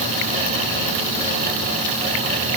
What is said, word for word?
(no speech)